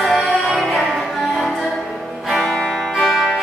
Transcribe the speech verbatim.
(no speech)